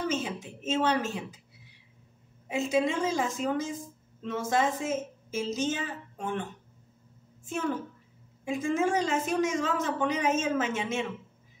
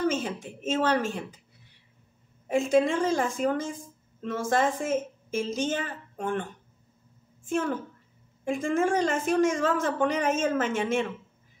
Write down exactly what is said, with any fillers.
Mi gente, igual mi gente, el tener relaciones nos hace el día o no, ¿sí o no? El tener relaciones, vamos a poner ahí el mañanero,